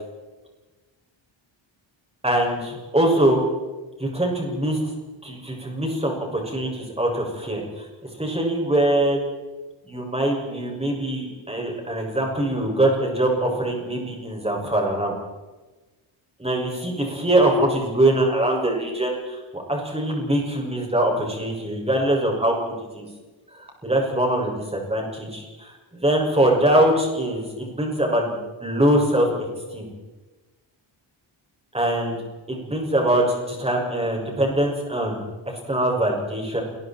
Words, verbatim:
And also, you tend to miss to, to, to miss some opportunities out of fear, especially where you might you maybe an example, you got a job offering maybe in Zamfara now. Now you see the fear of what is going on around the region will actually make you miss that opportunity regardless of how good it is. So that's one of the disadvantages. Then for doubt is it brings about low self-esteem. And it brings about uh, dependence on external validation.